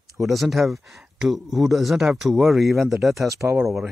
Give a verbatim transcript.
who doesn't have to, who doesn't have to worry when the death has power over him.